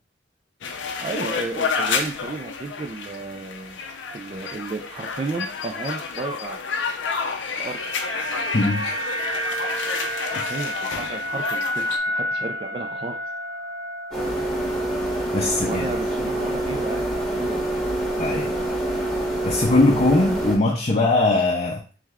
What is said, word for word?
ايوه خلينا نتكلم هتفرق اللي حرفيا اهان واقف على الارض. الحركه دي محدش عارف يعملها خالص. بس ايوه بس كله كوم وماتش بقى